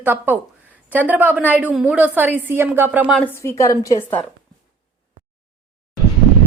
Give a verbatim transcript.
తప్పవు. చంద్రబాబు నాయుడు మూడోసారి సీఎంగా ప్రమాణ స్వీకారం చేస్తారు.